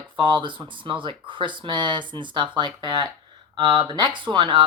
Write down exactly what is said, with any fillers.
fall. This one smells like Christmas and stuff like that. Uh, the next one up